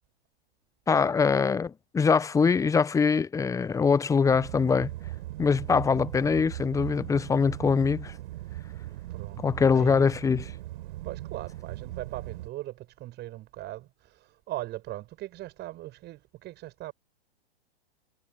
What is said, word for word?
Pá, eh, já fui, já fui eh, a outros lugares também. Mas pá, vale a pena ir, sem dúvida, principalmente com amigos. Pronto. Qualquer lugar é Imagina. fixe. Pois claro, pá, a gente vai para a aventura para descontrair um bocado. Olha, pronto, o que é que já está, o que é o que é que já está